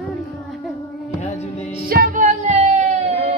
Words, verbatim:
Chevrolet!